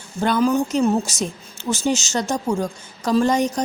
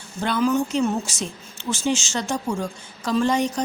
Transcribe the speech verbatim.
ब्राह्मणों के मुख से उसने श्रद्धापूर्वक कमला